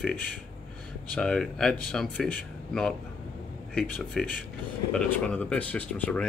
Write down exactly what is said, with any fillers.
fish. So add some fish, not heaps of fish, but it's one of the best systems around.